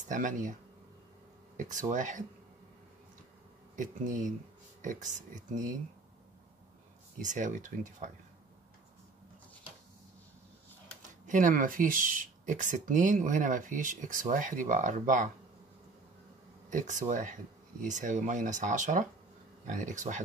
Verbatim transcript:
تمانية اكس واحد اتنين اكس اتنين يساوي خمسة وعشرين. هنا مفيش اكس اتنين وهنا مفيش اكس واحد، يبقى أربعة اكس واحد يساوي ماينس عشرة، يعني الاكس واحد